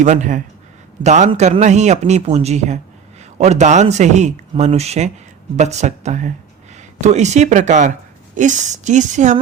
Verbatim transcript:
जीवन है। दान करना ही अपनी पूंजी है और दान से ही मनुष्य बच सकता है। तो इसी प्रकार इस चीज से हमें